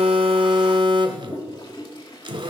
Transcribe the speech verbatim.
(no speech)